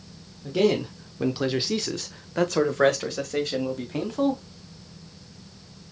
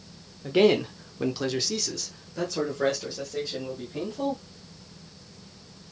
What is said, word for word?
Again, when pleasure ceases, that sort of rest or cessation will be painful.